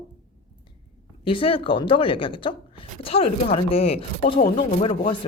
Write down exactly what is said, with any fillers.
리스는 그 언덕을 얘기하겠죠? 차로 이렇게 가는데 어 저 언덕 너머에 뭐가 있을까?